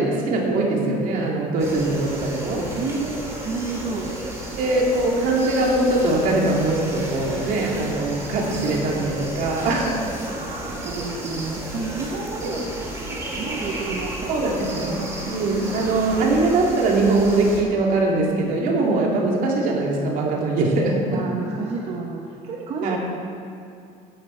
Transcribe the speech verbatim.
好きな子多いんですよね、あのドイツの人とかでも。で、こう漢字がもうちょっと分かればもうちょっとこうね、あの数知れたんですが。あのアニメだったら日本語で聞いて分かるんですけど、読む方はやっぱ難しいじゃないですか、バカといえ。